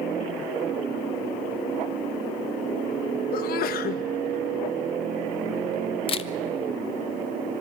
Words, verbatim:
(no speech)